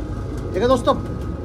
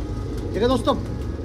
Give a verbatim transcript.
ठीक है दोस्तों।